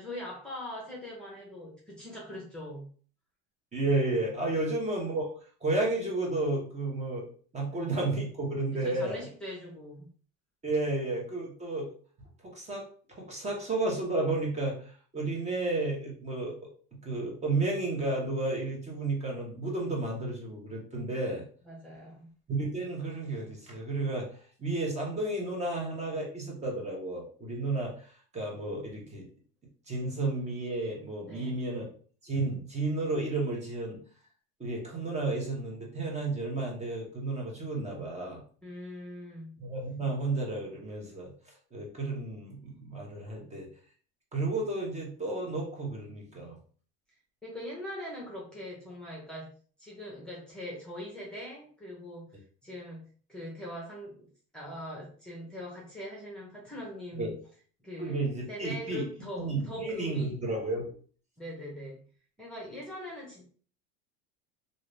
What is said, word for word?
저희 아빠 세대만 해도 그 진짜 그랬죠. 예, 예. 아, 요즘은 뭐 고양이 죽어도 그 뭐 납골당이 있고 그쵸, 그런데 장례식도 해주고. 예, 예. 그 또 폭삭 폭삭 속아수다 보니까 어린애 뭐 그 은명인가 누가 이렇게 죽으니까는 무덤도 만들어주고 그랬던데 맞아요. 우리 때는 그런 게 어디 있어요. 그러니까 위에 쌍둥이 누나 하나가 있었다더라고. 우리 누나가 뭐 이렇게 진선미의 뭐 네. 미면은 진 진으로 이름을 지은 그게 큰 누나가 있었는데 태어난 지 얼마 안 돼가 그 누나가 죽었나 봐. 음, 내가 누나 혼자라 그러면서 어, 그런 말을 할 때 그러고도 이제 또 놓고 그러니까 그러니까 옛날에는 그렇게 정말, 그러니까 지금, 그러니까 제, 저희 세대, 그리고 지금 그 대화 상, 어, 지금 대화 같이 하시는 파트너님 네. 그 그게 이제 비, 세대, 비, 그리고 더, 비닝, 더 그 위. 비닝이더라고요. 네네네. 그러니까 예전에는 진,